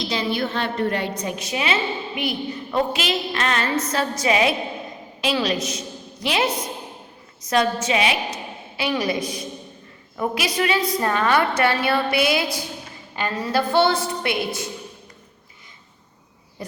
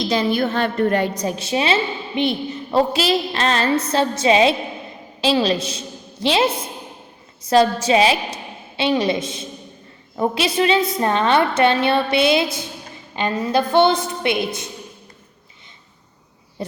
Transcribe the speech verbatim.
then you have to write section B. Okay, and subject English. Yes, subject English. Okay students, now turn your page and the first page.